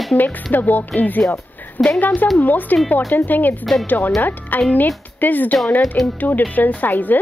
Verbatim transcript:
It makes the work easier. Then comes the most important thing, it's the donut. I knit this donut in two different sizes.